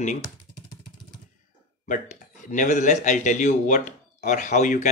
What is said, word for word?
But nevertheless, I'll tell you what or how you can